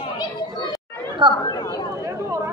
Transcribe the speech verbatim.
Come.